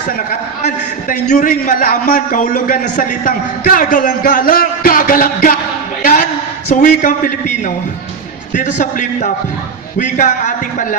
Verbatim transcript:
sa nakaraan na inyo ring malaman kahulugan ng salitang kagalang-galang. Kagalang-galang ba yan? Sa wikang Pilipino, dito sa flip top, wika ang ating panlaban.